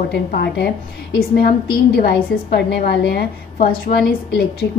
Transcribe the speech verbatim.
Important part है। इसमें हम तीन डिवाइसेस पढ़ने वाले हैं। First one is electric